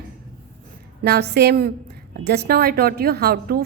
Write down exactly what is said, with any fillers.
Now same, just now I taught you how to